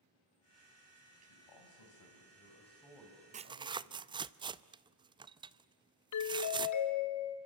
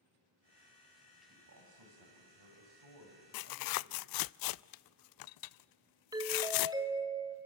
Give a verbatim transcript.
Also separate with the sword.